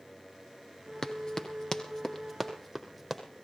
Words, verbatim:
(no speech)